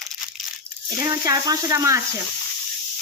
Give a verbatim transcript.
এখানে চার পাঁচশো গ্রাম আছে।